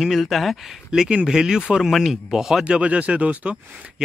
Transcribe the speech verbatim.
मिलता है, लेकिन वैल्यू फॉर मनी बहुत ज़बरदस्त है दोस्तों।